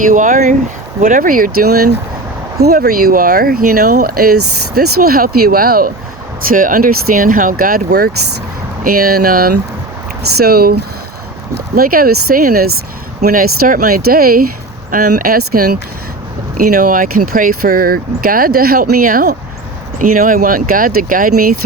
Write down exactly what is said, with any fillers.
You are, whatever you're doing, whoever you are, you know, is this will help you out to understand how God works. And um, so, like I was saying, is when I start my day, I'm asking, you know, I can pray for God to help me out. You know, I want God to guide me through